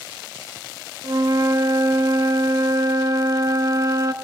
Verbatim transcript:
(no speech)